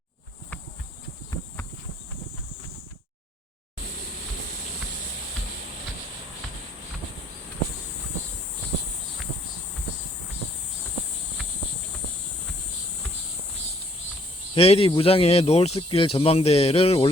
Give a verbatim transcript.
헤이리 무장의 노을숲길 전망대를 올라